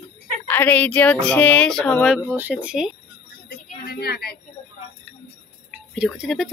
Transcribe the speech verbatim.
আর এই যে হচ্ছে সবাই বসেছি, ভিডিও করতে দেবে তো।